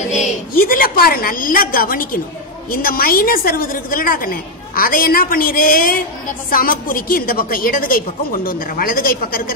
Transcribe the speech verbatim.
இதுல பாரு, நல்லா கவனிக்கணும். இந்த மைனஸ் அறுபது இருக்குதுல்லடா கண்ணு, அதை என்ன பண்ணிரு, சமக்குறிக்கு இந்த பக்கம் இடது கை பக்கம் கொண்டு வந்துடுற. வலது கை பக்கம் இருக்கிற